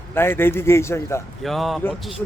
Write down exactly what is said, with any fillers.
나의 내비게이션이다. 야, 멋지시